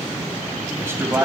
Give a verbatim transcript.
Mister Black.